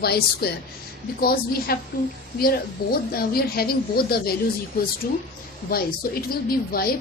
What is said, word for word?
y square, because we have to we are both uh, we are having both the values equals to y, so it will be y